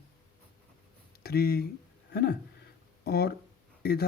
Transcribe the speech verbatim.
three, है ना, और इधर